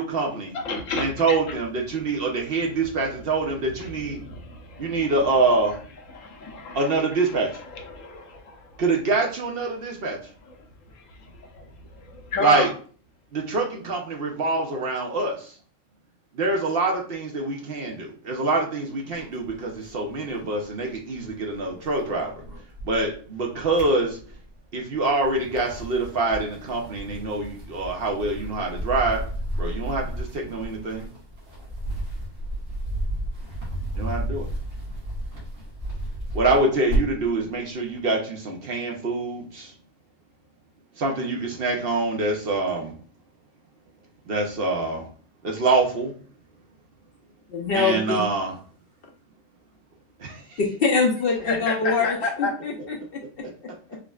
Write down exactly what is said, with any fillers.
company and told them that you need, or the head dispatcher told them that you need, you need a uh, another dispatcher. Could have got you another dispatcher. Come like on. The trucking company revolves around us. There's a lot of things that we can do. There's a lot of things we can't do because there's so many of us, and they can easily get another truck driver. But because if you already got solidified in the company and they know you uh, how well you know how to drive, bro, you don't have to just take no anything. You don't have to do it. What I would tell you to do is make sure you got you some canned foods, something you can snack on that's um that's uh that's lawful and, and uh